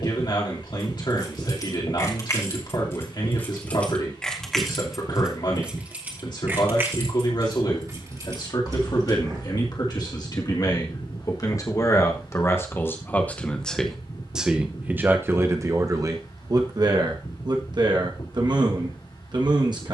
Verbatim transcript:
given out in plain terms that he did not intend to part with any of his property except for current money, and Sir Bodach, equally resolute, had strictly forbidden any purchases to be made, hoping to wear out the rascal's obstinacy. See, ejaculated the orderly. Look there, look there, the moon, the moon's coming.